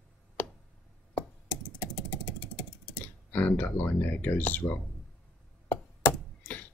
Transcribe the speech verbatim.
And that line there goes as well.